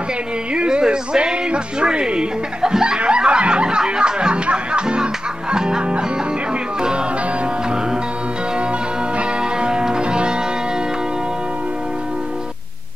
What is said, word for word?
Can you use the same tree?